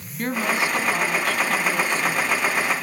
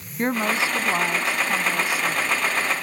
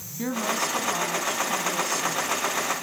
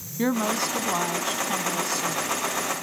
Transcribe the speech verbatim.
Your most obliged, humble servant.